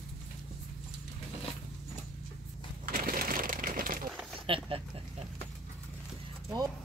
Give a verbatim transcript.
Oh.